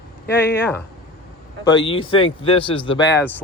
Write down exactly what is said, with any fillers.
Yeah, yeah, yeah. But you think this is the bad slide?